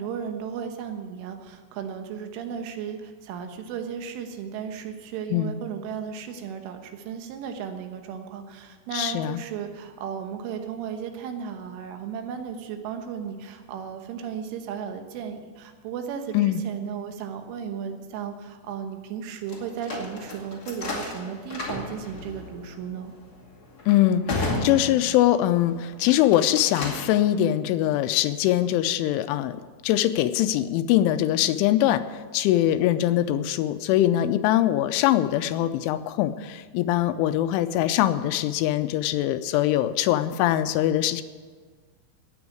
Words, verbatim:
很多人都会像你一样，可能就是真的是想要去做一些事情，但是却因为嗯，各种各样的事情而导致分心的这样的一个状况。那是啊，就是呃，我们可以通过一些探讨啊，然后慢慢的去帮助你呃分成一些小小的建议。不过在此之嗯。前呢，我想问一问，像呃你平时会在什么时候或者在什么地方进行这个读书呢？嗯，就是说，嗯，其实我是想分一点这个时间，就是呃，就是给自己一定的这个时间段去认真的读书。所以呢，一般我上午的时候比较空，一般我就会在上午的时间，就是所有吃完饭所有的事情